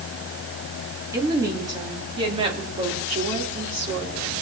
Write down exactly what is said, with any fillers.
In the meantime, he had met with both joy and sorrow.